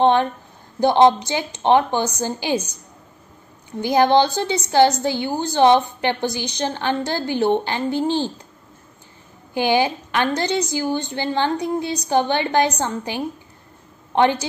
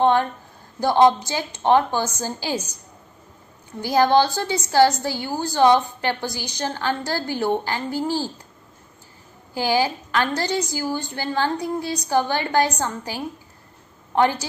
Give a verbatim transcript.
or the object or person is. We have also discussed the use of preposition under, below and beneath. Here, under is used when one thing is covered by something or it